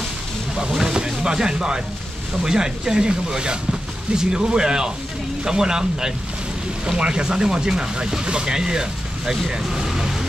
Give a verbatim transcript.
八块钱，你八千，你八块，咁袂啥，这些钱咁袂啥，你钱就不买来哦。咁我啦，来，咁我来开三点半钟啦，来，你把钱去，来去。